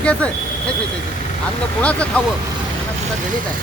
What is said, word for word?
घ्यायचं अन्नपूर्णाचं खावं त्यांना सुद्धा गणित आहे.